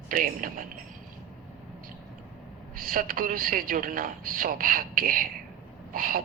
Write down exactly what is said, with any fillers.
प्रेम नमन। सतगुरु से जुड़ना सौभाग्य है, बहुत